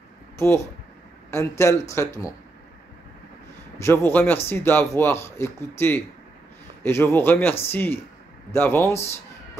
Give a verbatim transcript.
pour un tel traitement. Je vous remercie d'avoir écouté et je vous remercie d'avance